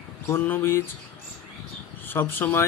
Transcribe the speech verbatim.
কর্ণ বীজ সবসময়